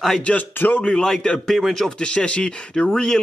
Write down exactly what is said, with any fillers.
I just totally like the appearance of the chassis. The real